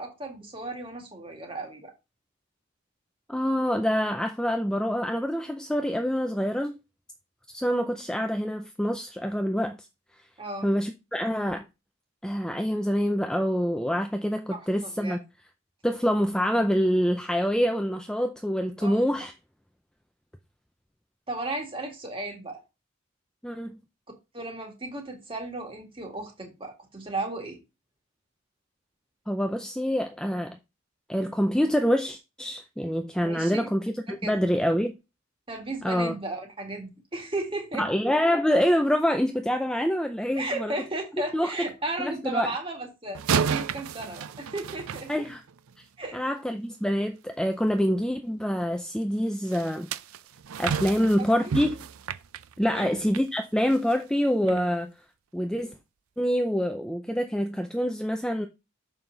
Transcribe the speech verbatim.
أكتر بصوري وأنا صغيرة أوي بقى. آه، ده عارفة بقى البراءة، أنا برضه باحب صوري أوي وأنا صغيرة، خصوصًا ما كنتش قاعدة هنا في مصر أغلب الوقت، فلمّا آه. باشوف بقى آآ أيام زمان بقى و وعارفة كده كنت تحفة لسه بجد. طفلة مفعمة بالحيوية والنشاط تحفة. والطموح. طب أنا عايز أسألك سؤال بقى. إمم. كنتوا لما بتيجوا تتسلوا انتي وأختك بقى كنتوا بتلعبوا ايه؟ هو بُصّي آآ الكمبيوتر وِش يعني كان عندنا ماشي كمبيوتر كده من كده. بدري أوي. تلبيس بنات آه. بقى والحاجات دي. آه، ياه! ب إيه ده برافو أنتِ كنتِ قاعدة معانا والّا إيه؟ والّا كنتِ أنتِ وأختِك في أنا نفس الوقت؟ مستوعبة بس في كام سنة بقى. أيوه. ألعاب تلبيس بنات، آآ كنا بنجيب سي ديز أفلام باربي، لأ اه. سي ديز أفلام باربي و وديزني و وكده كانت كرتونز مثلًا